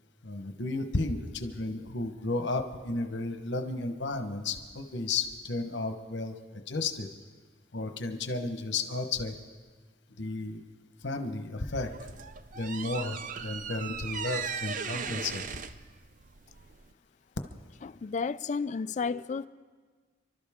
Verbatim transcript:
Uh, do you think children who grow up in a very loving environment always turn out well adjusted, or can challenges outside the family affect them more than parental love can compensate? That's an insightful